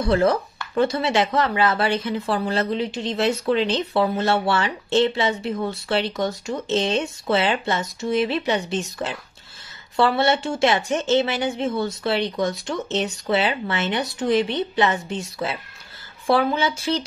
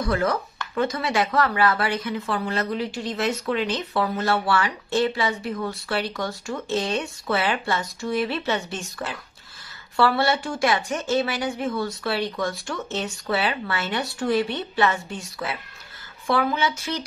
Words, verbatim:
হলো প্রথমে দেখো আমরা আবার এখানে ফর্মুলাগুলো একটু রিভাইজ করে নেই formula one a plus b whole square equals to a square plus two a b plus b square formula two তে আছে a minus b whole square equals to a square minus two a b plus b square formula three